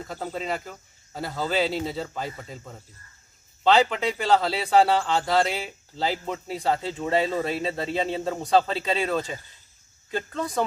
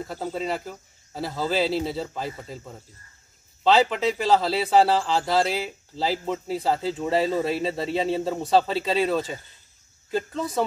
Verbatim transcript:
खत्म करी नाख्यो अने हवे एनी नजर पाई पटेल पर हती। पाई पटेल पेला हलेसाना आधारे लाइफ बोटनी साथे जोड़ायेलो रहीने दरियानी अंदर मुसाफरी करी रह्यो छे। કેટલો